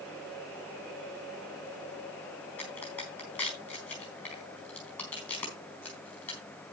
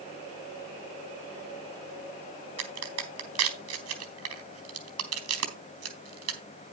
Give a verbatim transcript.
(no speech)